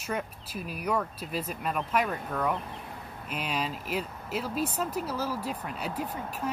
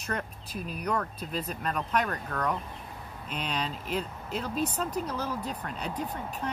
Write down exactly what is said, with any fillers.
trip to New York to visit Metal Pirate Girl, and it it'll be something a little different, a different kind